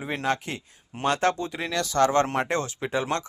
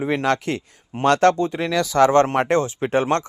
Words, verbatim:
નાખી માતા પુત્રીને સારવાર માટે હોસ્પિટલમાં